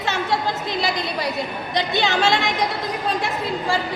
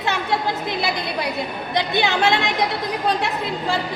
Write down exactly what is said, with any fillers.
आमच्या पण स्क्रीनला दिली पाहिजे. जर ती आम्हाला नाही देत तुम्ही कोणत्या स्क्रीनवर